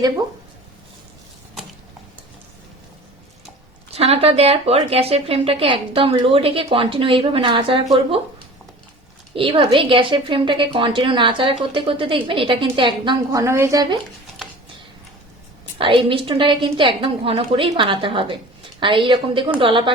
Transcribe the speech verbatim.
দেবো। ছানাটা দেওয়ার পর গ্যাসের ফ্লেমটাকে একদম লো রেখে কন্টিনিউ এইভাবে নাড়াচাড়া করব। এইভাবে গ্যাসের ফ্লেমটাকে কন্টিনিউ নাড়াচাড়া করতে করতে দেখবেন এটা কিন্তু একদম ঘন হয়ে যাবে। আর এই মিষ্টনটাকে কিন্তু একদম ঘন করেই বানাতে হবে। আর এইরকম দেখুন ডলা